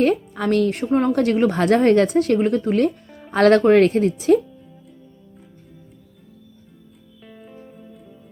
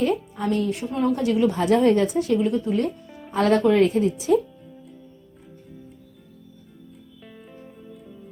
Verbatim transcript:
আমি শুকনো লঙ্কা যেগুলো ভাজা হয়ে গেছে সেগুলোকে তুলে আলাদা করে রেখে দিচ্ছি।